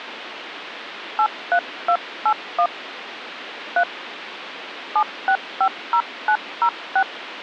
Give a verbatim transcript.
(no speech)